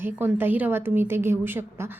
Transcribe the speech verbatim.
हे कोणताही रवा तुम्ही इथे घेऊ शकता.